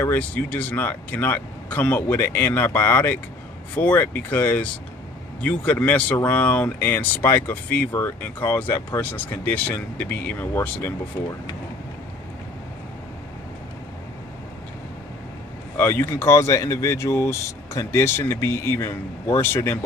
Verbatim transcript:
virus, you just not cannot come up with an antibiotic for it, because you could mess around and spike a fever and cause that person's condition to be even worse than before. Uh, you can cause that individual's condition to be even worse than